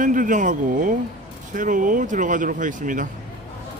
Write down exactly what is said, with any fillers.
조정하고 새로 들어가도록 하겠습니다.